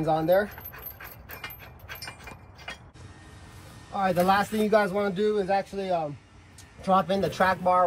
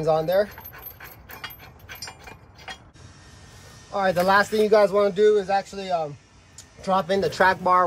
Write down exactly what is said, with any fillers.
on there. All right, the last thing you guys want to do is actually um, drop in the track bar.